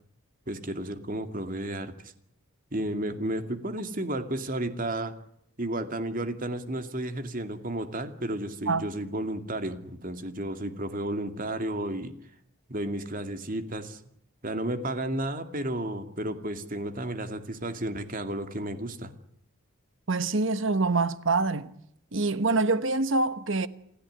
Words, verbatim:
pues quiero ser como profe de artes. Y me, me fui por esto igual, pues ahorita, igual también yo ahorita no, no estoy ejerciendo como tal, pero yo estoy, yo Ah, soy voluntario, entonces yo soy profe voluntario y doy mis clasecitas. Ya no me pagan nada, pero, pero pues tengo también la satisfacción de que hago lo que me gusta. pues sí, eso es lo más padre. Y bueno, yo pienso que